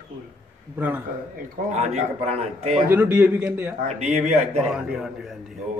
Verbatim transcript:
ਪੁਰਾਣਾ हाँ जी एक पुराना इत्थे है जिन्हों डीएवी कहंदे आ डीएवी इधर है हाँ जी हाँ जी हाँ जी